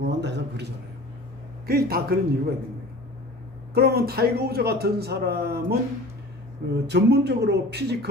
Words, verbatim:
원한다 해서 그러잖아요. 그게 다 그런 이유가 있는 거예요. 그러면 타이거 우즈 같은 사람은 어, 전문적으로 피지컬